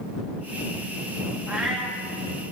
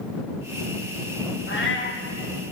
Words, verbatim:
(no speech)